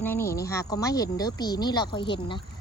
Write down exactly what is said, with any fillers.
ในนี่นี่ฮะก็มาเห็นเด้อปีนี่เราเคยเห็นนะ